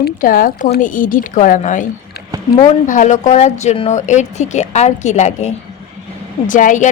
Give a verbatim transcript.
মনটা কোনো এডিট করা নয়, মন ভালো করার জন্য এর থেকে আর কি লাগে। জায়গা